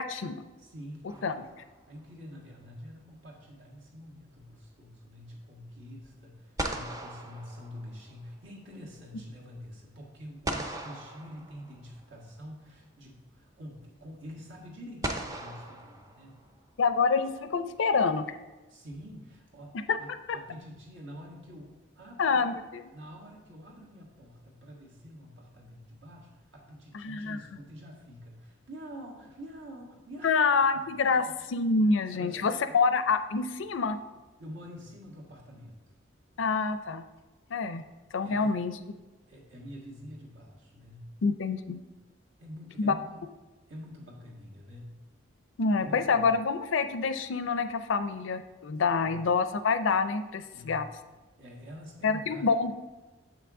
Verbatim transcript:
Fátima, sim, o tanto. A intriga, na verdade, era compartilhar esse momento gostoso, né, de conquista, de aproximação do bichinho. E é interessante, né, Vanessa, porque o bichinho ele tem identificação, de, com, com, ele sabe direito o que é, né? E agora eles ficam esperando. Sim, ó, a Petitinha, na hora que eu abro, ah, na hora que eu abro minha porta para descer no apartamento de baixo, a Petitinha ah. já escuta e já fica. Miau, miau, miau. Ah, que gracinha, gente. Você mora a, em cima? Eu moro em cima do apartamento. Ah, tá. É, então é, realmente... É, é a minha vizinha de baixo, né? Entendi. É muito, é, é muito bacaninha, né? É, pois é, agora vamos ver que destino, né, que a família da idosa vai dar, né, para esses gatos. É, elas Espero que um bom.